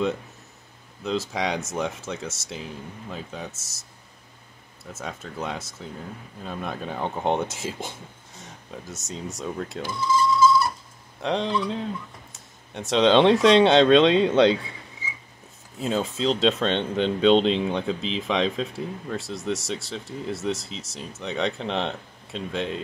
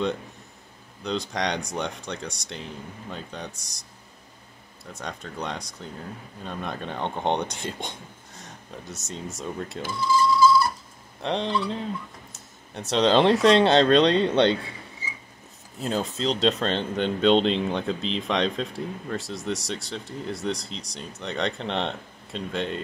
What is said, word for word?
But those pads left like a stain, like that's that's after glass cleaner, and I'm not gonna alcohol the table. That just seems overkill. Oh no. And so the only thing I really like, you know, feel different than building like a B five fifty versus this six fifty is this heatsink. Like I cannot convey